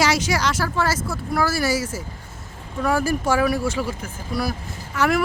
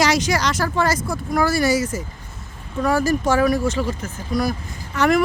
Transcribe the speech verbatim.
আইসে আসার পর আজ কত পনেরো দিন হয়ে গেছে, পনেরো দিন পরে উনি গোসল করতেছে। পনেরো আমি